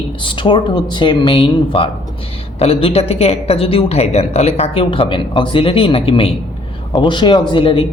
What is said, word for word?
Stored হচ্ছে main verb, তাহলে দুইটা থেকে একটা যদি উঠাই দেন তাহলে কাকে উঠাবেন, অক্সিলারি নাকি মেইন? অবশ্যই অক্সিলারি।